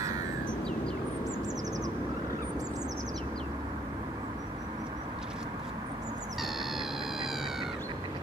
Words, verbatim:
(no speech)